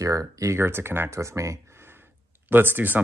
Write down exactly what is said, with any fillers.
you're eager to connect with me. Let's do something.